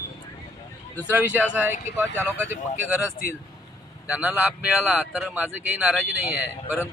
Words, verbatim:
दुसरा विषय असा आहे की बा ज्या लोकांचे पक्के घर असतील त्यांना लाभ मिळाला तर माझं काही नाराजी नाही आहे, परंतु